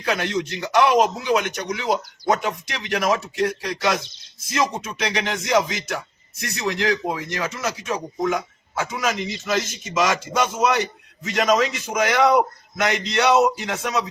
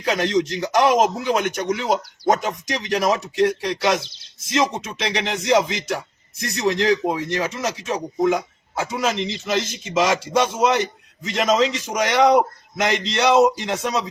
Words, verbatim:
na hiyo jinga. Hao wabunge walichaguliwa watafutie vijana watu ke, ke, kazi, sio kututengenezea vita sisi wenyewe kwa wenyewe. Hatuna kitu ya kukula, hatuna nini, tunaishi kibahati. That's why vijana wengi sura yao na I D yao inasema